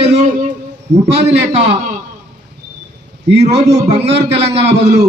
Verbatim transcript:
ఉపాధి లేక ఈ రోజు బంగారు తెలంగాణ బదులు